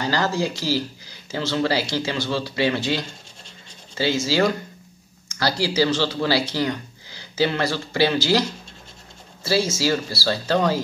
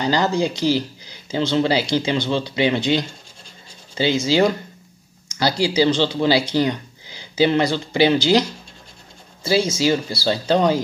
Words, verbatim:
mais nada. E aqui temos um bonequinho, temos outro prêmio de três euros. Aqui temos outro bonequinho, temos mais outro prêmio de três euros, pessoal. Então aí